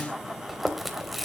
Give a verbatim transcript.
(no speech)